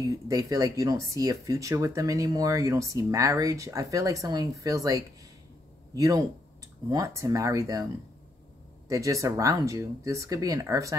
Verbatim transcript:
you, they feel like you don't see a future with them anymore. You don't see marriage. I feel like someone feels like you don't want to marry them. They're just around you. This could be an earth sign.